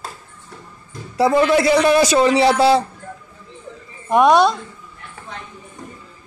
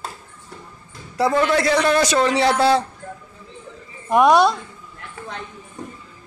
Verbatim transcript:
तब और कोई खेलता था, शोर नहीं आता। हाँ